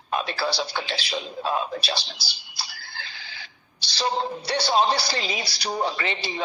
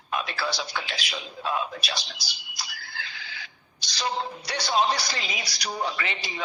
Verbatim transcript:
uh, because of contextual uh, adjustments. So this obviously leads to a great deal